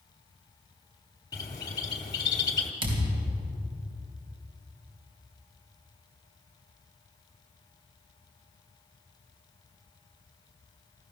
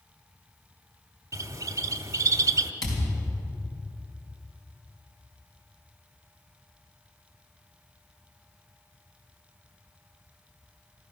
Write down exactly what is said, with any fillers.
(no speech)